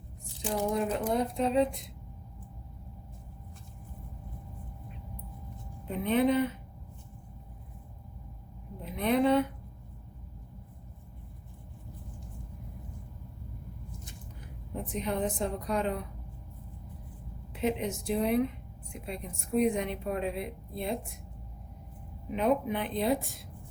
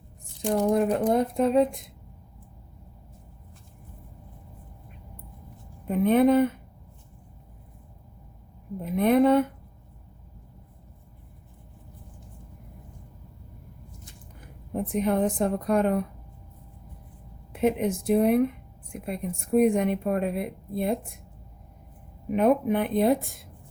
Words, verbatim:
Still a little bit left of it. Banana. Banana. Let's see how this avocado pit is doing. See if I can squeeze any part of it yet. Nope, not yet.